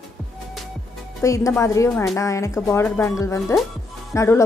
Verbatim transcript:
இப்போ இந்த மாதிரியும் வேண்டாம், எனக்கு பார்டர் பேங்கிள் வந்து நடுவில்